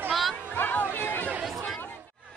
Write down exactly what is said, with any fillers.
Mom?